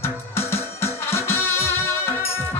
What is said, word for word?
(no speech)